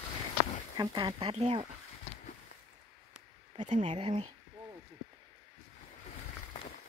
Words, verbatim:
ทำการตัดแล้วไปทางไหนได้ไหม